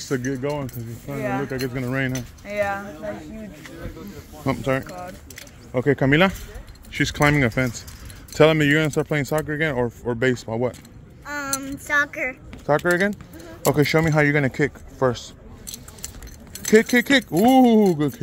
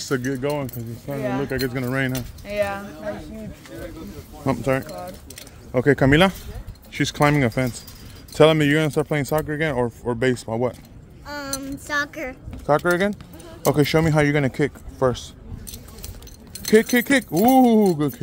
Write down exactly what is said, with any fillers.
To get going because it's starting yeah. to look like it's gonna rain, huh? Yeah, that's huge. Oh, I'm sorry. God. Okay, Camila, she's climbing a fence. Tell me, you're gonna start playing soccer again or or baseball? What? Um, soccer. Soccer again? Mm-hmm. Okay, show me how you're gonna kick first. Kick, kick, kick. Ooh, good kick.